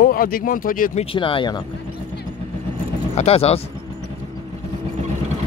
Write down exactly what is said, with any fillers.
Addig mondta, hogy ők mit csináljanak. Hát ez az.